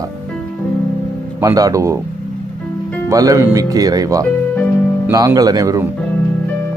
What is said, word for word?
மன்றாடுவோம். வல்லமை மிக்க இறைவா, நாங்கள் அனைவரும்